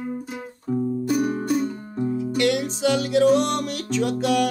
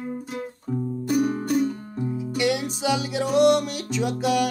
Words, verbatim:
En Salguero, Michoacán.